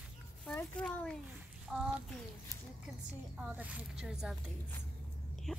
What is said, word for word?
We're growing all these. You can see all the pictures of these. Yeah.